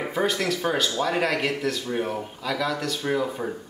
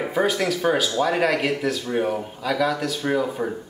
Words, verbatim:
First things first, why did I get this reel? I got this reel for